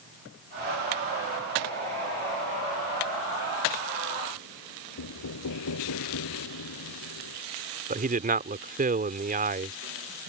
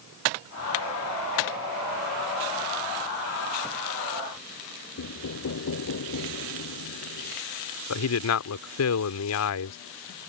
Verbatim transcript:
But he did not look Phil in the eyes.